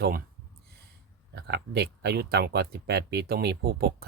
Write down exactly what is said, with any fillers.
ชมนะครับเด็กอายุต่ำกว่าสิบแปดปีต้องมีผู้ปกครอง